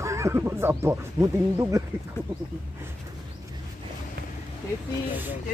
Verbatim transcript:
Masa apa? Mu tindog lagi.